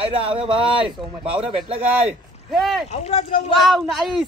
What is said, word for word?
આવે ભાઈ બાવરા ભેટલા ગાય હે આવરાજ વાવ નાઈસ